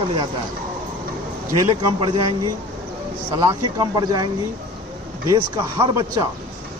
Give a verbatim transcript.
ले जाता है। जेलें कम पड़ जाएंगी, सलाखें कम पड़ जाएंगी, देश का हर बच्चा